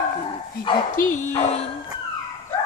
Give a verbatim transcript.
Vicky.